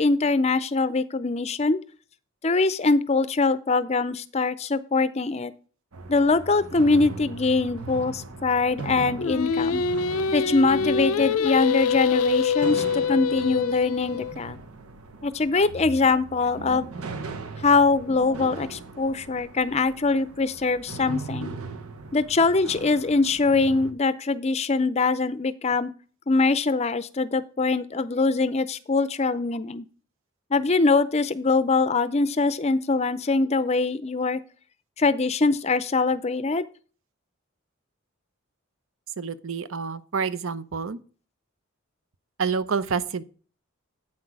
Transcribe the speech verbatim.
international recognition, tourist and cultural programs start supporting it. The local community gained both pride and income, which motivated younger generations to continue learning the craft. It's a great example of how global exposure can actually preserve something. The challenge is ensuring that tradition doesn't become commercialized to the point of losing its cultural meaning. Have you noticed global audiences influencing the way your traditions are celebrated? Absolutely. Uh, for example, a local festival